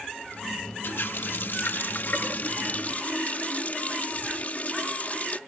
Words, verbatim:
(no speech)